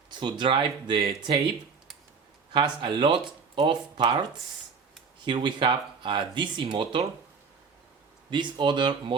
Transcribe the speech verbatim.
to drive the tape. Has a lot of parts. Here we have a D C motor. This other motor